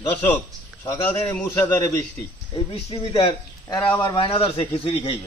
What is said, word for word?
দর্শক, সকাল থেকে মুষলধারে বৃষ্টি, এই বৃষ্টির ভিতর এরা আবার বায়না ধরছে খিচুড়ি খাইবে।